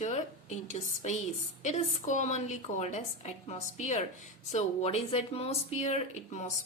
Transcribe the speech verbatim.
into space. It is commonly called as atmosphere. So what is atmosphere? Atmosphere